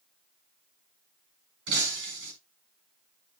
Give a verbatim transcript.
(no speech)